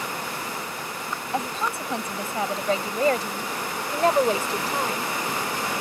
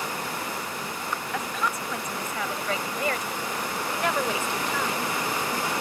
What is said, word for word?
As a consequence of this habit of regularity, he never wasted time.